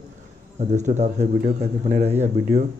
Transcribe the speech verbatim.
दोस्तों तो आप सभी वीडियो कैसे बने रहिए। वीडियो